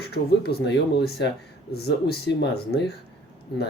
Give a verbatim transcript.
що ви познайомилися з усіма з них на